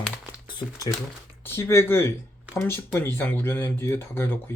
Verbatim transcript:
숙제로 티백을 삼십 분 이상 우려낸 뒤에 닭을 넣고